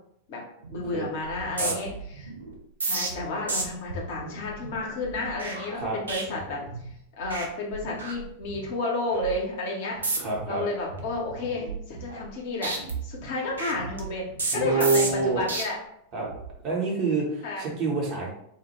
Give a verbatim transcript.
แบบเบื่อ ๆ มานะ อะไรอย่างงี้ ใช่ แต่ว่าเราทำงานกับต่างชาติที่มากขึ้นนะ อะไรอย่างงี้ แล้วกค็เป็นบริรับ ษัทแบบ เอ่อ เป็นบริษัทที่มีทั่วโลกเลย อะไรอย่างเงี้ย คเรารับ ๆ เลยแบบ เออ โอเค ฉันจะทำที่นี่แหละ สุดท้ายก็ผ่านคุณเป็น ก็โอได้้ ทำในปัจจุบันนี่แหละ ครับ แล้วนี่คือค่ะ สกิลภาษา